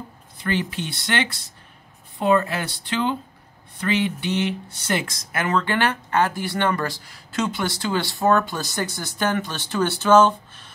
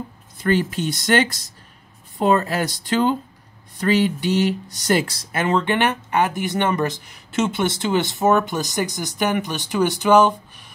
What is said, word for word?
three P six, four S two, three D six. And we're going to add these numbers. two plus two is four, plus six is ten, plus two is twelve.